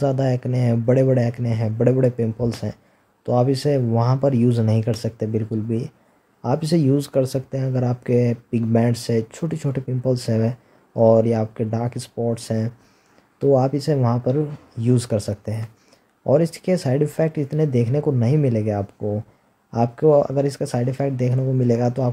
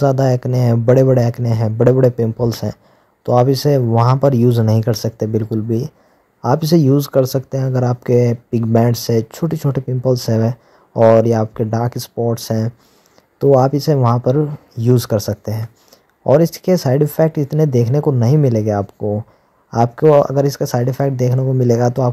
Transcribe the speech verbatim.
ज़्यादा एक्ने हैं, बड़े बड़े एक्ने हैं, बड़े बड़े पिंपल्स हैं, तो आप इसे वहाँ पर यूज़ नहीं कर सकते बिल्कुल भी। आप इसे यूज़ कर सकते हैं अगर आपके पिगमेंट्स है, छोटे छोटे पिंपल्स हैं और या आपके डार्क स्पॉट्स हैं, तो आप इसे वहाँ पर यूज़ कर सकते हैं। और इसके साइड इफ़ेक्ट इतने देखने को नहीं मिलेंगे आपको। आपको अगर इसका साइड इफ़ेक्ट देखने को मिलेगा तो आप